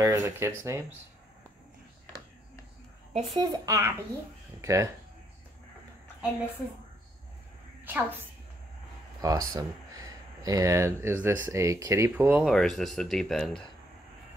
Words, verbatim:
What are the kids' names? This is Abby. Okay. And this is Chelsea. Awesome. And is this a kiddie pool or is this a deep end?